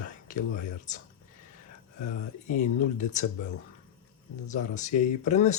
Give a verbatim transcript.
кілогерц і нуль децибел. Зараз я її принесу.